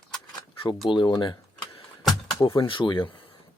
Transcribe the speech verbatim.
щоб були вони по феншую.